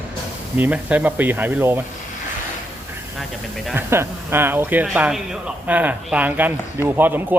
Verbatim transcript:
มีไหมใช้มาปีหายวิโลไหมน่าจะเป็นไปได้อ่าโอเคต่างอ่าต่างกันอยู่พอสมควร